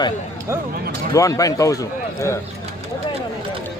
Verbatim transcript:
Don ભાઈ કહું છું